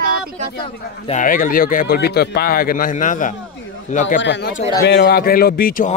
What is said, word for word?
Ya ve que le digo que ese polvito es paja, que no hace nada. Lo que pa... Pero a que los bichos